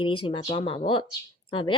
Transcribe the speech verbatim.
ဒီနေ့ဆိုမှသွားမှာပေါ့ဟုတ်ပြီ